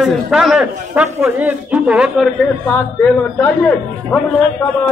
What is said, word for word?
सबको एकजुट होकर के साथ देना चाहिए हम लोग।